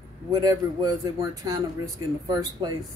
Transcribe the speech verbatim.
whatever it was they weren't trying to risk in the first place.